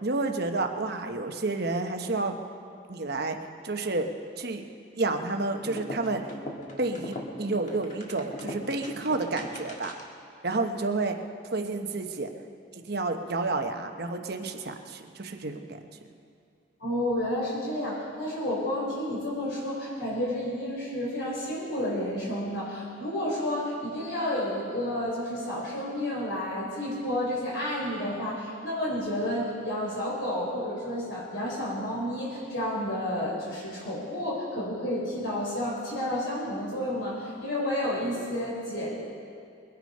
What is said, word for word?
你就会觉得哇，有些人还需要你来，就是去养他们，就是他们被依有有一种就是被依靠的感觉吧。然后你就会推荐自己一定要咬咬牙，然后坚持下去，就是这种感觉。哦，原来是这样。但是我光听你这么说，感觉这一定是非常辛苦的人生的。如果说一定要有一个就是小生命来寄托这些爱意的话，那么你觉得养小狗或者说小养小猫咪这样的就是宠物，可不可以替到相替代到相同的作用呢？因为我也有一些姐